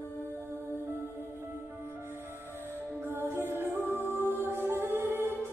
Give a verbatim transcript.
Gott ist Lust für